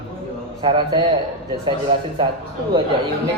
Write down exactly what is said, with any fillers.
Saran saya, saya jelasin satu aja unik